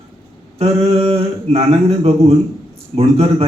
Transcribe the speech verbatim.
तर नानांकडे बघून बोणकर